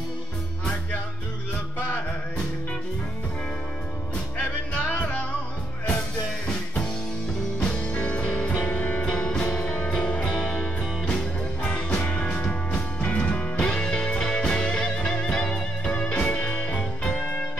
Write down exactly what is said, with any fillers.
I can do the pie every night on every day.